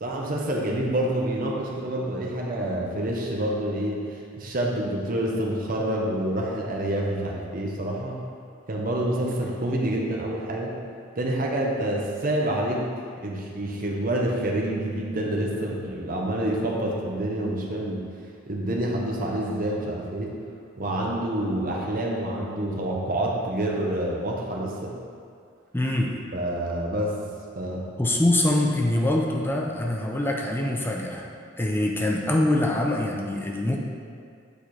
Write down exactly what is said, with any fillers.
صح، مسلسل جميل برضه، بيناقش كده برضه اي حاجه فريش برضه، ايه الشاب الدكتور لسه متخرج وراح الارياف مش عارف ايه الصراحه. كان برضه مسلسل كوميدي جدا اول حاجه. تاني حاجه انت سايب عليك مش مش الولد الخارجي الجديد ده اللي لسه عمال يتخبط في الدنيا ومش فاهم الدنيا هتدوس عليه ازاي ومش عارف ايه، وعنده احلام وعنده توقعات غير واضحه لسه. امم فبس ف... خصوصا ان بالطو ده انا هقول لك عليه مفاجأة. إيه كان اول عمل يعني المخرج